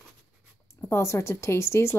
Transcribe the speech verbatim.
with all sorts of tasties